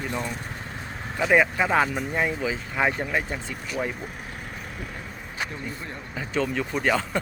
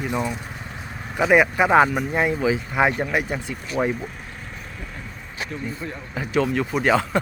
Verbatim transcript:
พี่น้องกระเดะกระดานมันใหญ่เว้ยพายจังได้จังสิควยบุจมอยู่ผู้เดียว